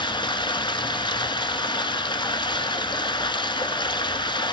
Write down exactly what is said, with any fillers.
(no speech)